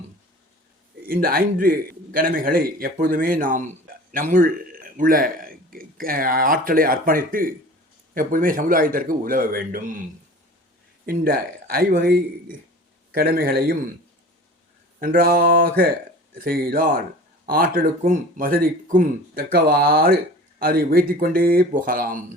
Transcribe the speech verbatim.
இந்த ஐந்து கடமைகளை எப்பொழுதுமே நாம் நம்முள் உள்ள ஆற்றலை அர்ப்பணித்து எப்பொழுதுமே சமுதாயத்திற்கு உதவ வேண்டும். இந்த ஐவகை கடமைகளையும் நன்றாக செய்தால் ஆற்றலுக்கும் வசதிக்கும் தக்கவாறு அதை உயர்த்தி கொண்டே போகலாம்.